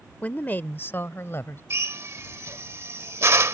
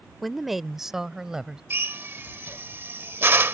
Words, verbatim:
When the maiden saw her lover